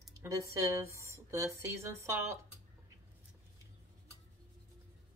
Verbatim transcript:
This is the seasoned salt.